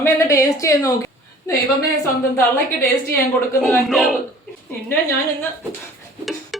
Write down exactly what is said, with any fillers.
അമ്മ ഒന്ന് ടേസ്റ്റ് ചെയ്ത് നോക്കി. ദൈവമേ, സ്വന്തം തള്ളക്ക് ടേസ്റ്റ് ചെയ്യാൻ കൊടുക്കുന്ന കഞ്ചാവ്. പിന്നെ ഞാൻ ഇന്ന്